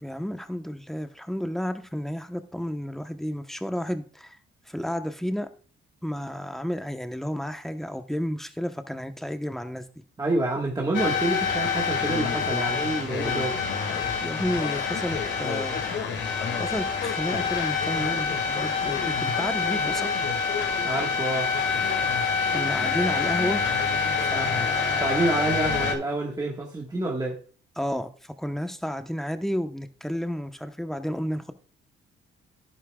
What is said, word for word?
يا عم الحمد لله الحمد لله، عارف ان هي حاجه تطمن ان الواحد ايه، مفيش ولا واحد في القعده فينا ما عامل يعني اللي هو معاه حاجه او بيعمل مشكله فكان هيطلع يجري مع الناس دي. ايوه يا عم، انت المهم قلت لي فيش حاجه حصلت كده، اللي حصل يعني ايه الموضوع؟ يا ابني حصلت آه، حصلت خناقه كده من كام يوم. برضه كنت عارف بيكو صح؟ عارفه اه. كنا قاعدين على القهوه ف قاعدين على القهوه الاول فين، في قصر الدين ولا ايه؟ اه فكنا لسه قاعدين عادي وبنتكلم ومش عارف ايه، بعدين قمنا ناخد